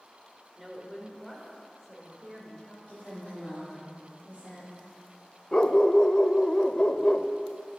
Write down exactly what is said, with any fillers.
No, it wouldn't work. So you hear me. Open my mouth. Is that?